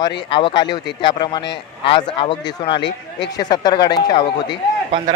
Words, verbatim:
आवक आली होती त्याप्रमाणे आज आवक दिसून आली. एकशे सत्तर गाड्यांची आवक होती. पंधरा